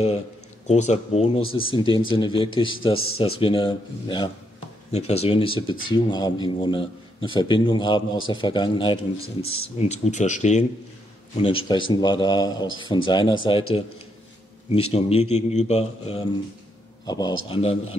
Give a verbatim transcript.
großer Bonus ist in dem Sinne wirklich, dass, dass wir eine, ja, eine persönliche Beziehung haben, irgendwo eine, eine Verbindung haben aus der Vergangenheit und uns, uns gut verstehen. Und entsprechend war da auch von seiner Seite nicht nur mir gegenüber, ähm, aber auch anderen